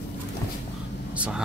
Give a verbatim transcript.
Så här